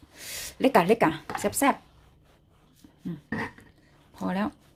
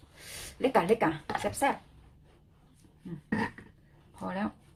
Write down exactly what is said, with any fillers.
เล็กกะเล็กกะแซ่บๆพอแล้ว